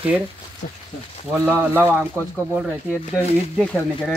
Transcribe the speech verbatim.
फिर वो लाव हमको उसको बोल रहे थे युद्ध खेलने के लिए